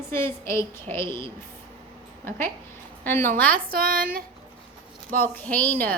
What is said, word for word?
This is a cave. Okay. And the last one, volcano.